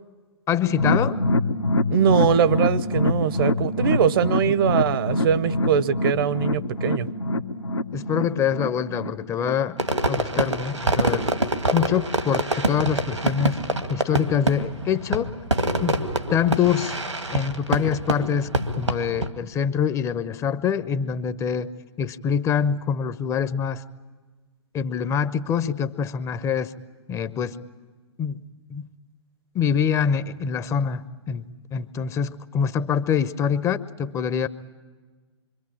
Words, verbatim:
¿Has visitado? No, la verdad es que no. O sea, como te digo, o sea, no he ido a Ciudad de México desde que era un niño pequeño. Espero que te des la vuelta porque te va a gustar mucho saber mucho porque todas las cuestiones históricas de hecho dan tours en varias partes como de, del centro y de Bellas Artes en donde te explican como los lugares más emblemáticos y qué personajes eh, pues vivían e- en la zona. En- entonces, como esta parte histórica, te podría